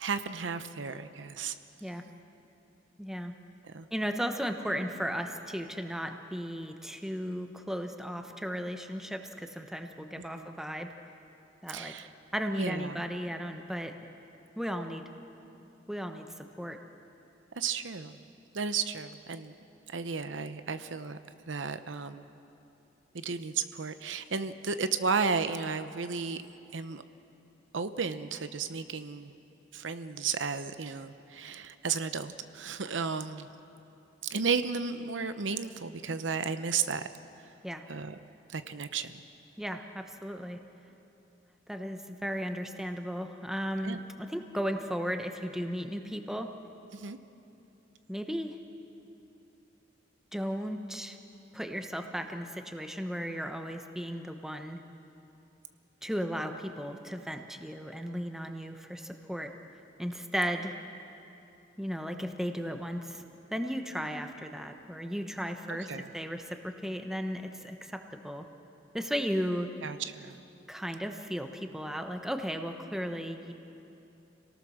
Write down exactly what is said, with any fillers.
half and half there, I guess. Yeah. Yeah. Yeah. You know, it's also important for us too to not be too closed off to relationships because sometimes we'll give off a vibe that like I don't need Yeah, anybody, I don't but we all need we all need support. that's true. That is true. And I, yeah, I, I feel that um, we do need support. And th- it's why I, you know, I really am open to just making friends as, you know, as an adult. um, and making them more meaningful because I, I miss that, Yeah. uh, that connection. Yeah, absolutely. That is very understandable. Yeah. Um, I think going forward, if you do meet new people, Hmm. maybe don't put yourself back in the situation where you're always being the one to allow people to vent to you and lean on you for support. Instead, you know, like if they do it once, then you try after that, or you try first. If Okay. they reciprocate, then it's acceptable. This way, you Gotcha. kind of feel people out like, okay, well, clearly